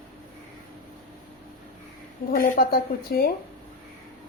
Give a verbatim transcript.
ধনে পাতা কুচি,